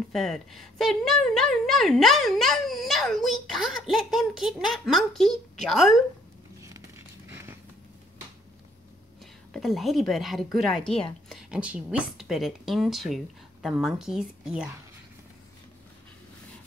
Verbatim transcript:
third. Said, no, no, no, no, no, no, we can't let them kidnap Monkey Joe. But the ladybird had a good idea, and she whispered it into the monkey's ear.